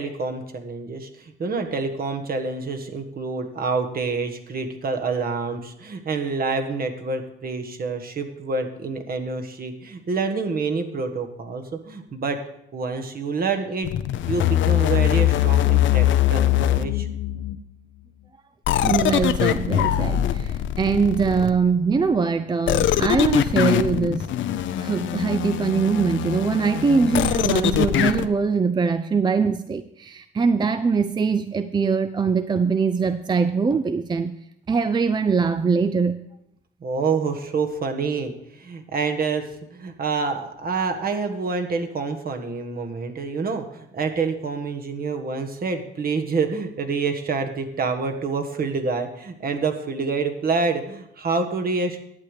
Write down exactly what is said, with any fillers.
Telecom challenges. You know, telecom challenges include outage, critical alarms, and live network pressure, shift work in N O C, learning many protocols. But once you learn it, you become very strong in practical knowledge. Well said, well said. And um, you know what? Uh, I want to share you this so high-tech funny moment. You know, one I T engineer once wrote "Hello World" in the production by mistake, and that message appeared on the company's website homepage, and everyone laughed later. Oh, so funny. And uh, s- uh, I I have one telecom funny moment. You know, a telecom engineer once said, please uh, restart the tower to a field guy. And the field guy replied, how to restart?